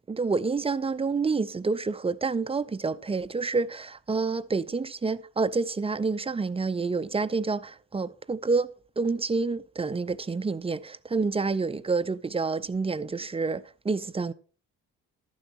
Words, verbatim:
对，我印象当中栗子都是和蛋糕比较配，就是，呃，北京之前，呃，在其他那个上海应该也有一家店叫呃布哥东京的那个甜品店，他们家有一个就比较经典的就是栗子蛋糕。